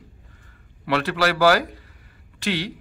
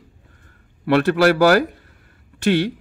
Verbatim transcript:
multiply by t